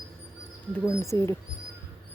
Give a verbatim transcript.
ఇదిగోండి సీడు.